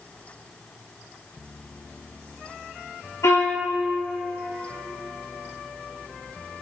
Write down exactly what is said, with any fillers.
(no speech)